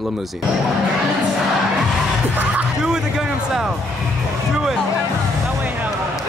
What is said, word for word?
limousine. Do it with the Gangnam Style. Do it.